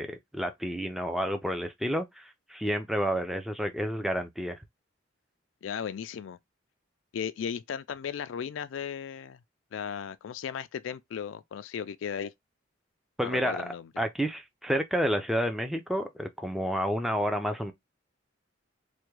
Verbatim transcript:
eh, latino o algo por el estilo, siempre va a haber, eso es, re- eso es garantía. Ya, buenísimo. Y, y ahí están también las ruinas de la, ¿cómo se llama este templo conocido que queda ahí? Pues No recuerdo el mira, nombre. aquí cerca de la Ciudad de México, eh, como a una hora más o